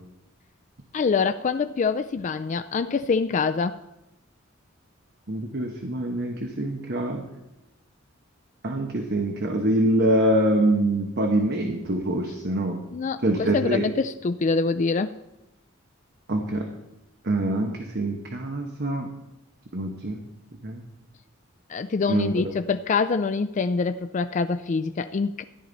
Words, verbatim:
Allora, quando piove si bagna, anche se in casa. Comunque si mangia anche se in casa, anche se in casa, il ehm, pavimento forse, no? Cioè No, il questa è veramente terreno. stupida, devo dire. Ok, Eh, anche se in casa, oggetto, ok. Eh, ti do un Non indizio, andrebbe. per casa non intendere proprio la casa fisica. In,